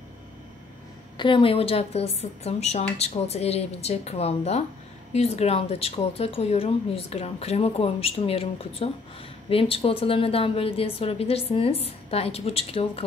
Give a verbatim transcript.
Kremayı ocakta ısıttım. Şu an çikolata eriyebilecek kıvamda. yüz gram da çikolata koyuyorum. yüz gram krema koymuştum, yarım kutu. Benim çikolatalarım neden böyle diye sorabilirsiniz. Ben iki buçuk kiloluk